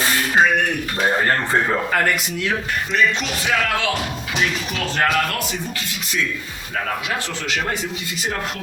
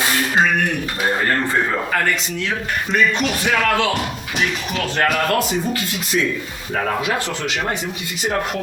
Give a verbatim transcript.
Unis. Bah, rien nous fait peur. Alex Neil, les courses vers l'avant. Les courses vers l'avant, c'est vous qui fixez la largeur sur ce schéma et c'est vous qui fixez la profondeur.